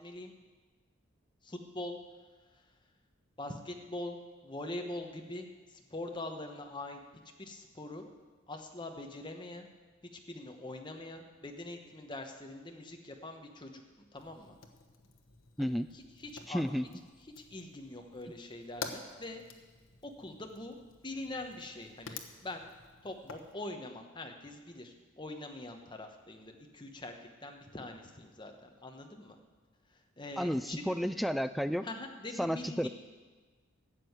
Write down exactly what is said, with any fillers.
futbol, basketbol, voleybol gibi spor dallarına ait hiçbir sporu asla beceremeyen, hiçbirini oynamayan, beden eğitimi derslerinde müzik yapan bir çocuktum, tamam mı? Hı hı. Hiç, hiç, hiç, hiç ilgim yok öyle şeylerle ve okulda bu bilinen bir şey. Hani ben top mop oynamam, herkes bilir. Oynamayan taraftayımdır. iki üç erkekten bir tanesiyim zaten. Anladın mı? Ee, Anladım. şimdi, Sporla hiç alakan yok. Dedim Sanatçı tarafı.